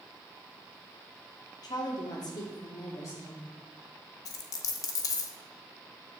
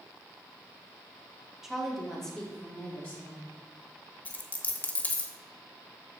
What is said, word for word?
Charlie did not speak for a minute or so.